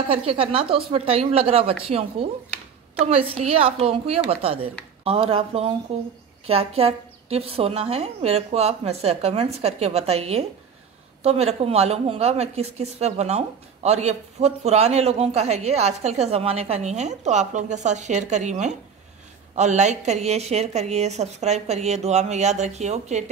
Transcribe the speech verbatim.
करके करना तो उसमें टाइम लग रहा बच्चियों को, तो मैं इसलिए आप लोगों को ये बता दे रही हूँ। और आप लोगों को क्या क्या टिप्स होना है मेरे को आप मैसेज कमेंट्स करके बताइए, तो मेरे को मालूम होगा मैं किस किस पे बनाऊं। और ये बहुत पुराने लोगों का है, ये आजकल के ज़माने का नहीं है। तो आप लोगों के साथ शेयर करी मैं, और लाइक करिए, शेयर करिए, सब्सक्राइब करिए, दुआ में याद रखिए। ओके।